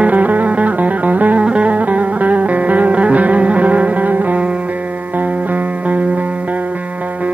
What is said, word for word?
(no speech)